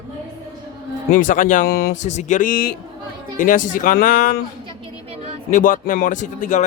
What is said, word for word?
Ini misalkan yang sisi kiri, ini yang sisi kanan. Ini buat memori sticknya tiga